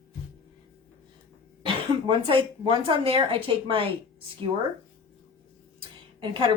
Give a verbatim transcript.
once I once I'm there, I take my skewer and cut a